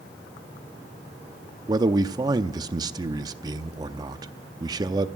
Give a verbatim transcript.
Whether we find this mysterious being or not, we shall at